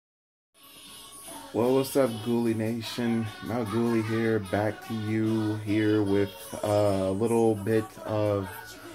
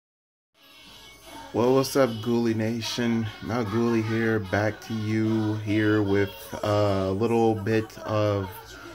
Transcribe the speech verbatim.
Well, what's up, Ghoulie Nation? Mal Ghoulie here, back to you here with a little bit of